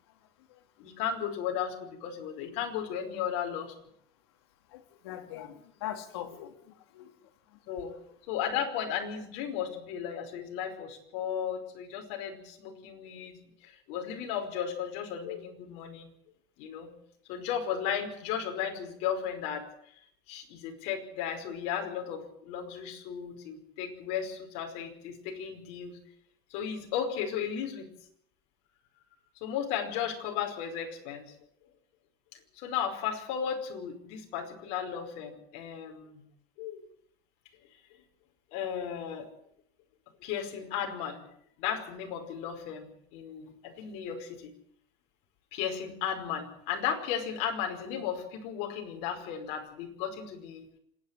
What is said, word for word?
He can't go to other school because he was there. He can't go to any other law school. That then that's tough. Oh. So, so at that point, and his dream was to be a lawyer. So his life was spoiled. So he just started smoking weed. He was living off Josh because Josh was making good money, you know. So Josh was lying. Josh was lying to his girlfriend that sh- he's a tech guy. So he has a lot of luxury suits. He take wears suits outside. He's taking deals. So he's okay. So he lives with. So most time Josh covers for his expense. So now fast forward to this particular law firm. Um, uh, Pearson Adman. That's the name of the law firm in I think New York City. Pearson Adman. And that Pearson Adman is the name of people working in that firm that they got into the